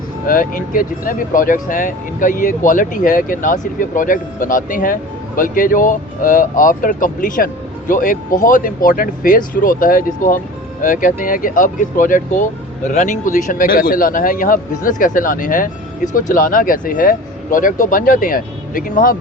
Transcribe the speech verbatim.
इनके जितने भी प्रोजेक्ट्स हैं इनका ये क्वालिटी है कि ना सिर्फ ये प्रोजेक्ट बनाते हैं बल्कि जो आफ्टर कंप्लीशन जो एक बहुत इम्पॉर्टेंट फेज़ शुरू होता है जिसको हम आ, कहते हैं कि अब इस प्रोजेक्ट को रनिंग पोजीशन में कैसे लाना है, यहाँ बिज़नेस कैसे लाने हैं, इसको चलाना कैसे है। प्रोजेक्ट तो बन जाते हैं लेकिन वहाँ